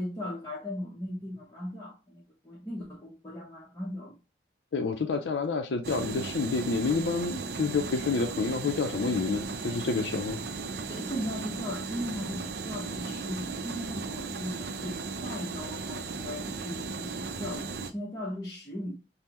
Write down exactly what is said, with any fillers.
钓鱼竿，但是我们那个地方不让钓，那个国那个国国家不让不让钓鱼。对，我知道加拿大是钓鱼的圣地，你们一般就是说，比如说你的朋友会钓什么鱼呢？就是这个时候。对，正钓是钓，经常会钓的是，因为我是在一周我们去钓鱼，现在钓的是石鱼。